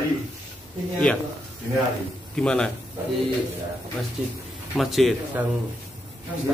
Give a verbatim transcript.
Iya. Di mana? Di masjid. Masjid yang